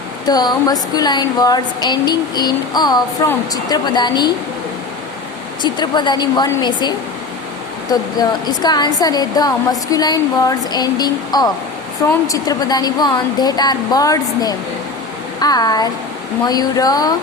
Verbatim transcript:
The masculine words ending in a from चित्रपदानी चित्रपदानी one में से, तो इसका आंसर है the masculine words ending a from चित्रपदानी one that are birds name are Mayur,